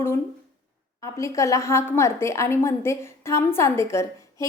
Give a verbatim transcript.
आपली कला हाक मारते आणि म्हणते थांब चांदेकर, हे